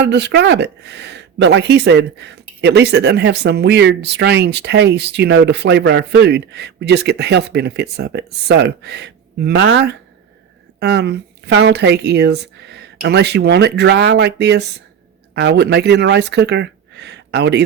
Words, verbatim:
to describe it. But like he said, at least it doesn't have some weird, strange taste, you know, to flavor our food. We just get the health benefits of it. So, my um, final take is, unless you want it dry like this, I wouldn't make it in the rice cooker. I would either